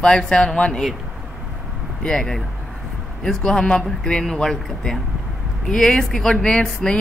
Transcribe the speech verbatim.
Five seven one eight ये है guys. इसको हम अब क्रेन वर्ल्ड करते हैं। ये इसके कोऑर्डिनेट्स नहीं